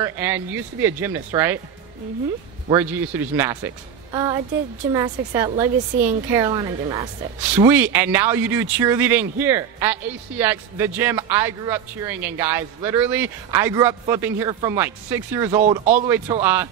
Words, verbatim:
And you used to be a gymnast, right? Mm-hmm. Where did you used to do gymnastics? Uh, I did gymnastics at Legacy and Carolina Gymnastics. Sweet, and now you do cheerleading here at A C X, the gym I grew up cheering in, guys. Literally, I grew up flipping here from like six years old all the way to uh,